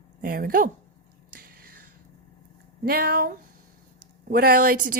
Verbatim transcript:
There we go. Now, what I like to do